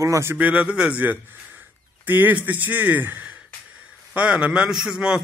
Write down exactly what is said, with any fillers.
nasib elədi vəziyyət. Deyirdi ki, ay ana, mən üç yüz manat